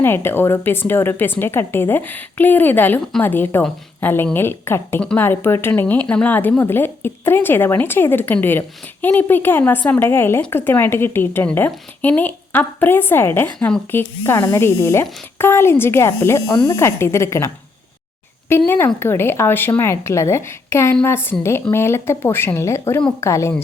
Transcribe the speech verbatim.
ആയിട്ട് ഓരോ പീസിൻ്റെ ഓരോ പീസിൻ്റെ കട്ട് ചെയ്ത് ക്ലിയർ ചെയ്താലും മതി കേട്ടോ. അല്ലെങ്കിൽ കട്ടിങ് മാറിപ്പോയിട്ടുണ്ടെങ്കിൽ നമ്മൾ ആദ്യം മുതൽ ഇത്രയും ചെയ്ത പണി ചെയ്തെടുക്കേണ്ടി വരും. ഇനിയിപ്പോൾ ഈ ക്യാൻവാസ് നമ്മുടെ കയ്യിൽ കൃത്യമായിട്ട് കിട്ടിയിട്ടുണ്ട്. ഇനി അപ്പറേ സൈഡ് നമുക്ക് ഈ കാണുന്ന രീതിയിൽ കാലിഞ്ച് ഗ്യാപ്പിൽ ഒന്ന് കട്ട് ചെയ്തെടുക്കണം. പിന്നെ നമുക്കിവിടെ ആവശ്യമായിട്ടുള്ളത് ക്യാൻവാസിൻ്റെ മേലത്തെ പോർഷനിൽ ഒരു മുക്കാലിഞ്ച്